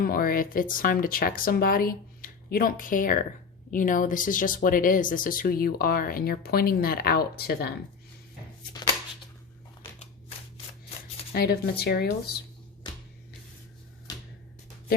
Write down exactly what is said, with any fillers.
or if it's time to check somebody, you don't care. You know, this is just what it is. This is who you are, and you're pointing that out to them. Knight of Materials.